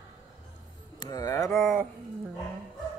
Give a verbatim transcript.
Era